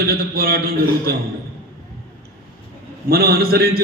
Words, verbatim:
పోరాటం జరుగుతూ ఉంది. మనం అనుసరించి